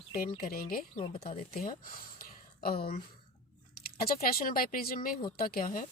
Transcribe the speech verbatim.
Obtain करेंगे वो बता देते हैं। अच्छा, फ्रेशनल बाइप्रिज्म में होता क्या है,